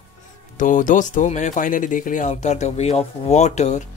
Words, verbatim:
तो दोस्तों मैंने फाइनली देख लिया अवतार द वे ऑफ वाटर,